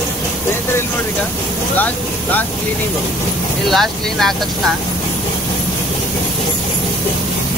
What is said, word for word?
ಸ್ನೇಹಿತರೆ ಇಲ್ಲಿ ನೋಡ್ರಿ, ಈಗ ಲಾಸ್ಟ್ ಲಾಸ್ಟ್ ಕ್ಲೀನಿಂಗು. ಇಲ್ಲಿ ಲಾಸ್ಟ್ ಕ್ಲೀನ್ ಆದ ತಕ್ಷಣ